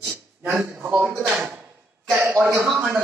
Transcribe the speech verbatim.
ध्यान दीजिए, हम अभी बताए, और यहाँ